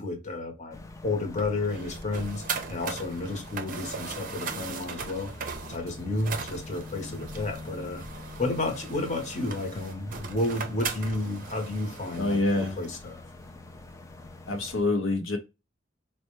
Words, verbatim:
with uh, my older brother and his friends, and also in middle school did some stuff with a friend of mine as well. So I just knew just to replace it with that. But uh, what about you? What about you? Like, um, what what do you? How do you find oh, like, yeah. replace stuff? Absolutely. Just